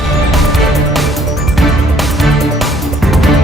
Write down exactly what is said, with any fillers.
(no speech)